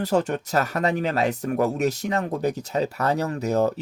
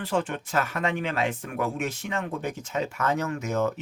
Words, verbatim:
서조차 하나님의 말씀과 우리의 신앙 고백이 잘 반영되어